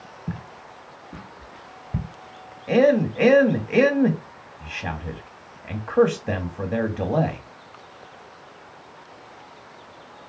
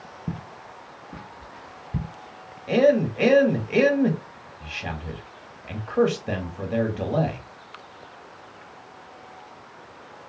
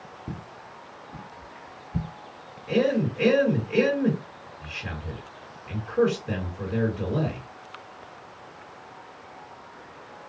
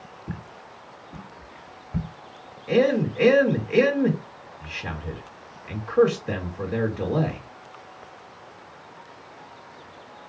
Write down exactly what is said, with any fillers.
"In, in, in!" he shouted, and cursed them for their delay.